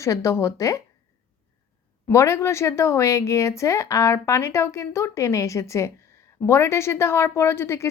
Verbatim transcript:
সেদ্ধ হতে। বড়িগুলো সেদ্ধ হয়ে গিয়েছে আর পানিটাও কিন্তু টেনে এসেছে। বড়িটা সিদ্ধ হওয়ার পরও যদি